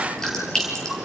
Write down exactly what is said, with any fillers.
(no speech)